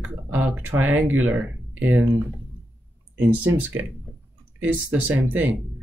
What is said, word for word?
uh, triangular in in Simscape. It's the same thing.